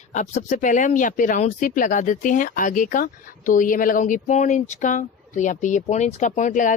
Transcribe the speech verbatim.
अब सबसे पहले हम यहाँ पे राउंड शेप लगा देते हैं आगे का। तो ये मैं लगाऊंगी पौन इंच का, तो यहाँ पे ये पौन इंच का पॉइंट लगा